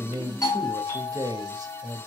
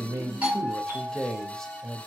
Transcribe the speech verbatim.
remain two or three days in a